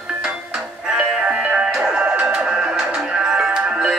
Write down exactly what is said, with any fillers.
(no speech)